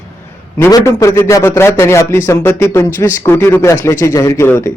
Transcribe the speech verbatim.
निवडणूक प्रतिज्ञापत्रात त्यांनी आपली संपत्ती पंचवीस कोटी रुपये असल्याचे जाहीर केले होते.